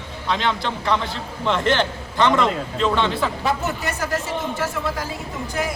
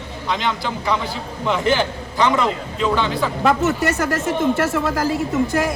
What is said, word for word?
आम्ही आमच्या कामाशी हे ठाम राहू एवढं आम्ही सांगतो. बापू, ते सदस्य तुमच्या सोबत आले की तुमचे